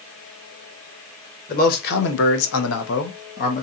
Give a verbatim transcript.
The most common birds on the Napo are